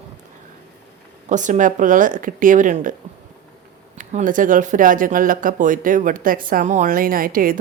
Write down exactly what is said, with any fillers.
Question പേപ്പറുകൾ കിട്ടിയവരുണ്ട്. എന്ന് വെച്ചാൽ ഗൾഫ് രാജ്യങ്ങളിലൊക്കെ പോയിട്ട് ഇവിടുത്തെ എക്സാം ഓൺലൈനായിട്ട് എഴുതും